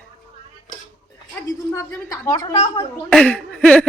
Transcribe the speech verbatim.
দিদুন ভাবছে আমি